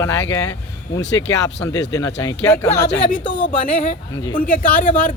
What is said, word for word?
बनाए गए हैं, उनसे क्या आप संदेश देना चाहें, क्या कहना चाहें? अभी अभी तो वो बने हैं, उनके कार्यभार